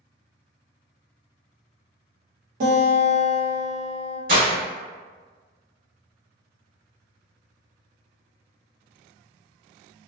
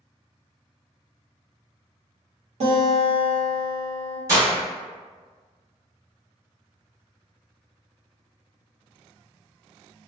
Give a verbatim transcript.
(no speech)